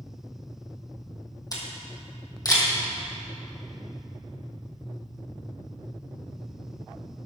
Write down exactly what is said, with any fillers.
(no speech)